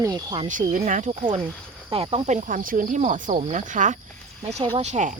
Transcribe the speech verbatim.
มีความชื้นนะทุกคนแต่ต้องเป็นความชื้นที่เหมาะสมนะคะไม่ใช่ว่าแฉะ